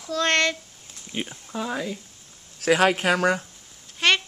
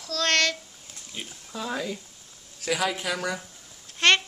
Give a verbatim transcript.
What? You, hi. Say hi, camera. Hi,